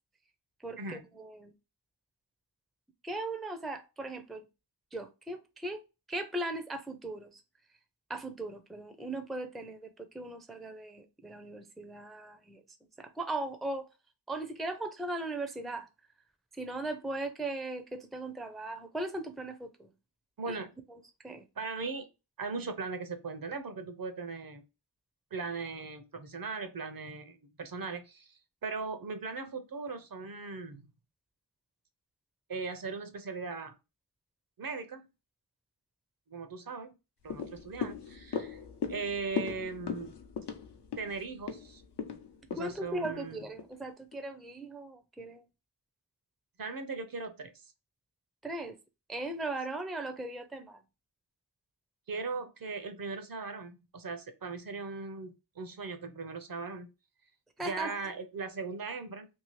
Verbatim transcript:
Porque, Ujú. ¿qué uno, o sea, por ejemplo, yo, ¿qué, qué, qué planes a futuros, a futuro, perdón, uno puede tener después que uno salga de, de la universidad y eso? O sea, cu- o, o, o ni siquiera cuando tú salgas de la universidad, sino después que, que tú tengas un trabajo. ¿Cuáles son tus planes futuros? Bueno, Hijos, ¿qué? para mí hay muchos planes que se pueden tener, porque tú puedes tener planes profesionales, planes personales, pero mis planes a futuro son eh, hacer una especialidad médica, como tú sabes, lo nuestro estudiar, eh, tener hijos, o sea, ¿Cuántos hijos tú son, quieres? O sea, ¿tú quieres un hijo o quieres realmente yo quiero tres. tres? ¿Hembra, varones o lo que Dios te manda? Quiero que el primero sea varón, o sea, se- para mí sería un, un sueño que el primero sea varón. Ya eh, la segunda hembra,